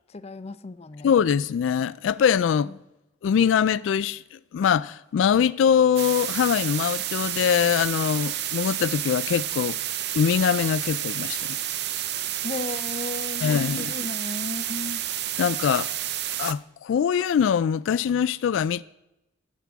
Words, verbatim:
違いますもんね。そうですね。やっぱりあの、ウミガメと一緒、まあ、マウイ島、ハワイのマウイ島で、あの、潜った時は結構、ウミガメが結構いまへえ、したね。いいですえね。え。なんか、あ、こういうのを昔の人が見